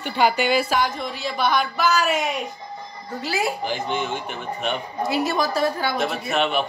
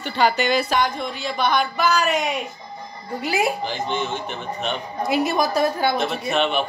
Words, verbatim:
उठाते हुए साज हो रही है बाहर बारिश। गुगली भाई भाई हुई तबीयत खराब, इनकी बहुत तबीयत खराब हो चुकी है।